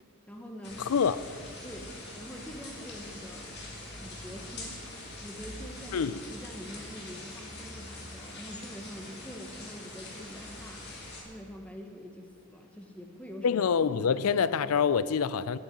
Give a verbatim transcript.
然后呢？鹤。对，然后这边还有那个李德轩，李德轩在实战里面是一个八分的打标，然后基本上就这个时候武则天比较大，基本上白帝城也就死了，就是也不会有。那个武则天的大招，我记得好像